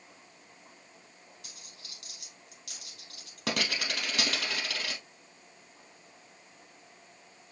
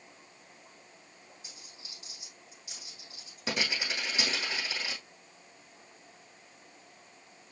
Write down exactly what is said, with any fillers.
(no speech)